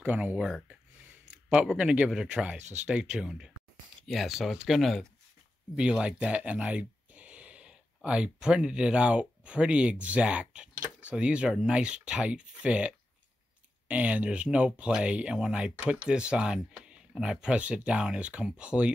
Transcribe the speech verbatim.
going to work. But we're going to give it a try, so stay tuned. Yeah, so it's going to be like that, and I I printed it out pretty exact. So these are nice tight fit, and there's no play, and when I put this on and I press it down, it's completely